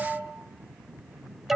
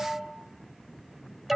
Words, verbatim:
(no speech)